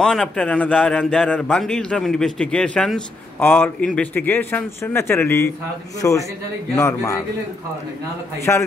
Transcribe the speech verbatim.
One after another, and there are bundles of investigations. All investigations naturally shows normal.